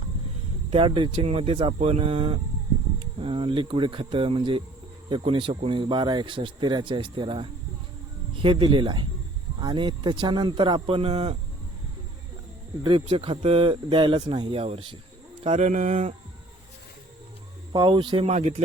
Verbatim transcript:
त्या ड्रेचिंगमध्येच आपण लिक्विड खतं म्हणजे एकोणीस एकोणीस बारा एकसष्ट तेराचाळीस तेरा हे दिलेलं आहे. आणि त्याच्यानंतर आपण ड्रिपचे खतं द्यायलाच नाही यावर्षी, कारण पाऊस हे मागितले